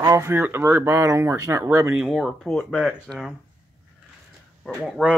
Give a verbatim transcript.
off here at the very bottom where it's not rubbing anymore, or pull it back so where it won't rub.